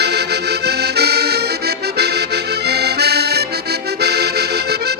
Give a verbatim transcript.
(no speech)